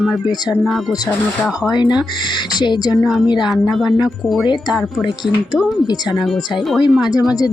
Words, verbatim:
আমার বেছানা গোছানোটা হয় না, সেই জন্য আমি রান্না বান্না করে তারপরে কিন্তু বিছানা গোছাই। ওই মাঝে মাঝে